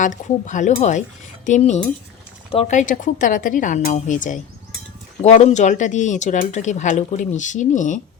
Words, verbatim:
স্বাদ খুব ভালো হয়, তেমনি তরকারিটা খুব তাড়াতাড়ি রান্নাও হয়ে যায়। গরম জলটা দিয়ে এঁচোড় আলুটাকে ভালো করে মিশিয়ে নিয়ে